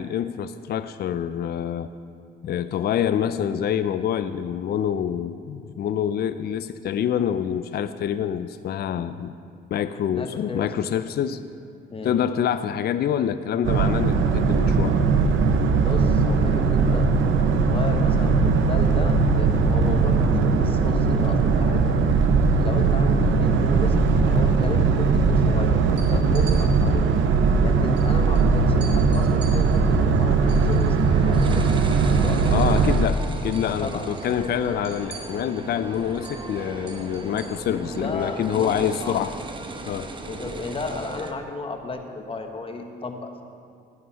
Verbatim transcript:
الانفراستراكشر تغير مثلا زي موضوع المونو مونوليثيك تقريبا، او مش عارف تقريبا اسمها مايكرو مايكرو سيرفيسز، تقدر تلعب في الحاجات دي ولا الكلام ده معناه انك بتقدم مشروع؟ بص هو مثلا المثال ده هو موضوع بس بسيط اكتر. لو انت عندك مونوليثيك هو الكلام ده كله صغير ممكن اكتر، لكن انا ما اعتقدش ان اصلا اه اكيد لا اكيد لا انا كنت بتكلم فعلا على الاحتمال بتاع المونوليثيك للمايكرو سيرفيس، لان اكيد هو عايز سرعه. اه ده انا معاك ان هو ابلايد للباير، هو ايه طبق